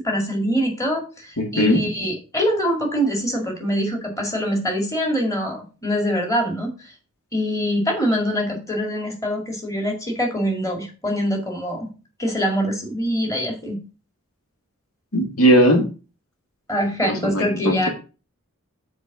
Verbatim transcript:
para salir y todo. Ujú. Y él andaba un poco indeciso porque me dijo: "Capaz solo me está diciendo y no no es de verdad", ¿no? Y tal, me mandó una captura de un estado que subió la chica con el novio, poniendo como que es el amor de su vida y así. Ya. Ajá, Más o entonces creo menos, que ya okey.